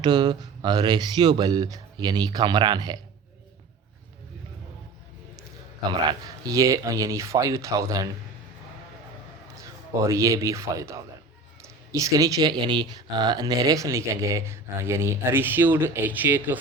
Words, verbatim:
रेसियोबल यानी कामरान है। कामरान ये यानी फाइव थाउजेंड और ये भी फाइव थाउजेंड। इसके नीचे यानी नरेशन लिखेंगे यानी रिसीव्ड ए चेक